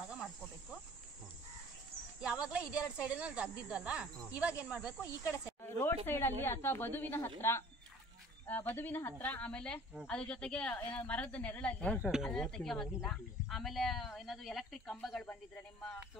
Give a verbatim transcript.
ಆಗ ಮಾಡ್ಕೋಬೇಕು. ಯಾವಾಗ್ಲೇ ಇದೆರಡು ಸೈಡ್ ತೆಗ್ದಿದ್ವಲ್ಲ, ಇವಾಗ ಏನ್ ಮಾಡ್ಬೇಕು, ಈ ಕಡೆ ರೋಡ್ ಸೈಡ್ ಅಲ್ಲಿ ಅಥವಾ ಬದುವಿನ ಹತ್ರ ಬದುವಿನ ಹತ್ರ ಆಮೇಲೆ ಅದ್ರ ಜೊತೆಗೆ ಏನಾದ್ರು ಮರದ ನೆರಳಲ್ಲಿ ತೆಗಿಯೋವಾಗಿಲ್ಲ. ಆಮೇಲೆ ಏನಾದ್ರು ಎಲೆಕ್ಟ್ರಿಕ್ ಕಂಬಗಳು ಬಂದಿದ್ರೆ ನಿಮ್ಮ